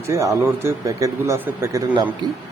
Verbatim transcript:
যে আলোর যে প্যাকেটগুলো আছে প্যাকেটের নাম কি?